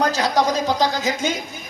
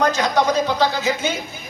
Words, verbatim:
हातामध्ये पताका घेतली